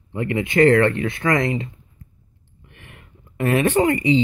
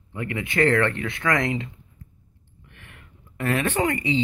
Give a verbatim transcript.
like in a chair, like you're strained. And it's only easy.